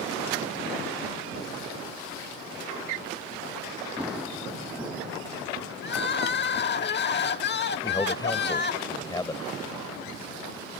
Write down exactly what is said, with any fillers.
We hold a council in the cabin.